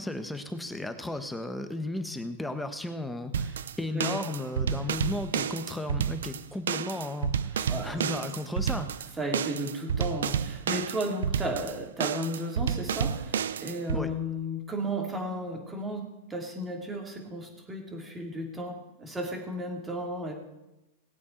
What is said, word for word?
Ça, ça je trouve c'est atroce, euh, limite c'est une perversion énorme d'un mouvement qui est, contre, qui est complètement ouais. bah, contre ça. Ça a été de tout temps. Mais toi donc t'as, t'as vingt-deux ans, c'est ça? Et euh, oui. comment, enfin, comment ta signature s'est construite au fil du temps? Ça fait combien de temps?